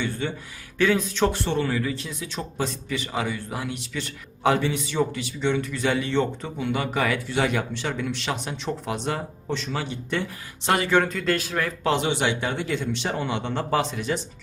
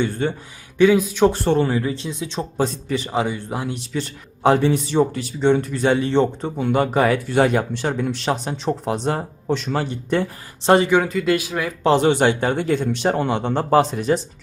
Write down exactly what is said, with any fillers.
arayüzdü. Birincisi çok sorunluydu. İkincisi çok basit bir arayüzdü. Hani hiçbir albenisi yoktu. Hiçbir görüntü güzelliği yoktu. Bunu da gayet güzel yapmışlar. Benim şahsen çok fazla hoşuma gitti. Sadece görüntüyü değiştirmeyip bazı özellikler de getirmişler. Onlardan da bahsedeceğiz.